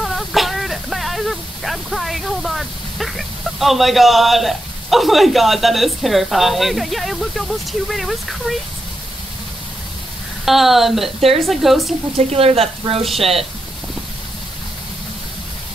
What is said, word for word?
off guard. My eyes are. I'm crying. Hold on. Oh my god. Oh my god, that is terrifying. Oh my god, yeah, it looked almost human. It was crazy. Um, there's a ghost in particular that throws shit.